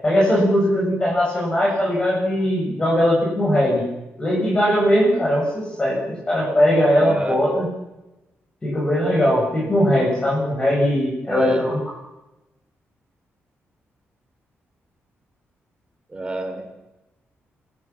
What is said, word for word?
Pega essas músicas internacionais, tá ligado? E joga ela tipo no reggae. Lady Gaga mesmo, cara, é um sucesso. Os caras pegam ela, Aham. bota, fica bem legal. Tipo no reggae, sabe? Um reggae eletrônico. Ah,